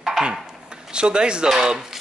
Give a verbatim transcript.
Hmm. So guys, uh,